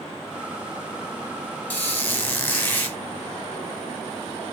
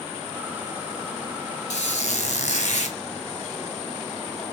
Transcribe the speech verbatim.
(no speech)